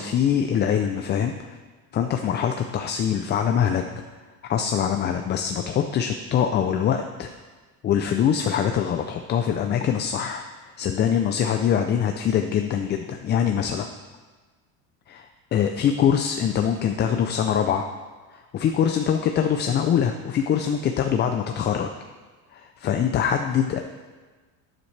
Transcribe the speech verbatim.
في العلم، فاهم؟ فانت في مرحله التحصيل، فعلى مهلك، حصل على مهلك، بس ما تحطش الطاقه والوقت والفلوس في الحاجات الغلط، حطها في الاماكن الصح. صدقني النصيحه دي بعدين هتفيدك جدا جدا. يعني مثلا في كورس انت ممكن تاخده في سنه رابعه، وفي كورس انت ممكن تاخده في سنه اولى، وفي كورس ممكن تاخده بعد ما تتخرج. فانت حدد